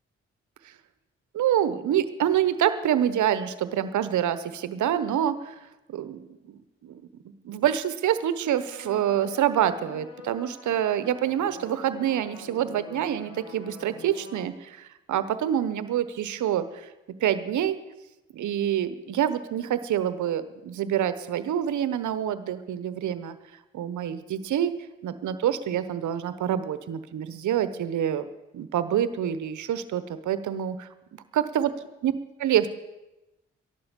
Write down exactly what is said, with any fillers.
Ну, не оно не так прям идеально, что прям каждый раз и всегда, но, э, в большинстве случаев, э, срабатывает, потому что я понимаю, что выходные, они всего два дня, и они такие быстротечные, а потом у меня будет еще пять дней. И я вот не хотела бы забирать свое время на отдых или время у моих детей на на то, что я там должна по работе, например, сделать, или по быту, или еще что-то. Поэтому как-то вот немного легче.